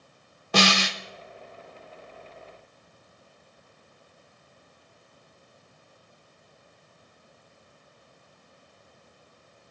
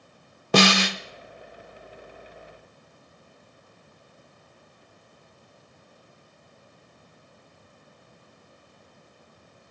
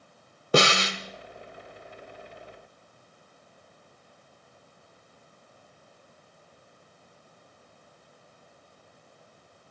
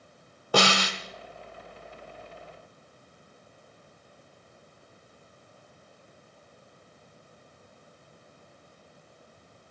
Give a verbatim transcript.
(no speech)